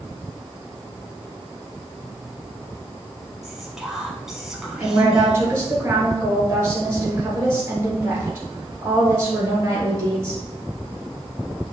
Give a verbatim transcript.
And where thou tookest the crown of gold, thou sinnest in covetous and in theft. All this were no knightly deeds.